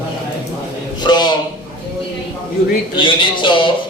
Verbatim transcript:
from units of